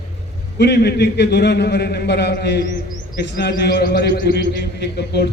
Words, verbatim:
पूरी मीटिंग के दौरान हमारे मेंबर जी कृष्णा जी और हमारी पूरी टीम की कपूर